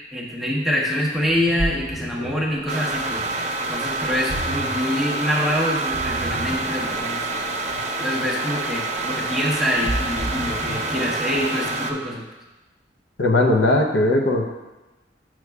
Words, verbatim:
eh, tener interacciones con ella y que se enamoren y cosas así, pues. Entonces, pero es muy, muy narrado desde la mente del protagonista. Entonces ves como que lo que piensa y, y, y lo que quiere hacer y todo ese tipo de cosas. Hermano, nada que ver con